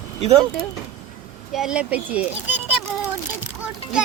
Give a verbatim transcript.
ഇതോ